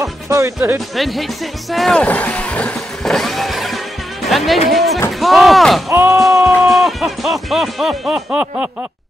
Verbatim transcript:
Oh, sorry, dude. Then hits itself. And then hits a car. Oh! Oh!